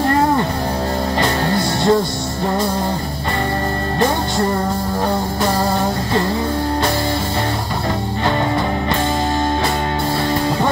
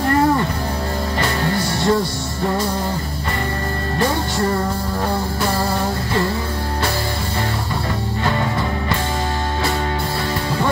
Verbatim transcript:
It's just the nature of my game.